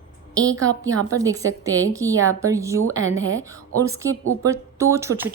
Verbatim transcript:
एक आप यहाँ पर देख सकते हैं कि यहाँ पर यू एन है और उसके ऊपर दो छोटे छोटे